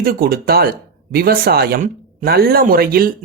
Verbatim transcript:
செய்து கொடுத்தால் விவசாயம் நல்ல முறையில்